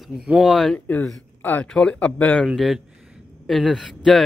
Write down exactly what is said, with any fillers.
One is actually abandoned in its day.